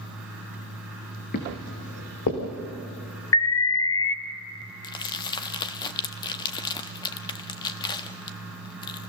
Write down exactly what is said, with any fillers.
(no speech)